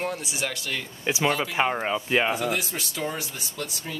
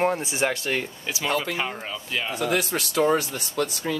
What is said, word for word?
one. This is actually, it's more of a power up, yeah. So this restores the split screen